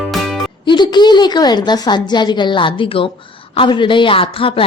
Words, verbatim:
ഇടുക്കിയിലേക്ക് വരുന്ന സഞ്ചാരികളിൽ അധികവും അവരുടെ യാത്രാ